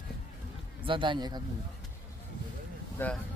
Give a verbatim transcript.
Задание как будет? Да.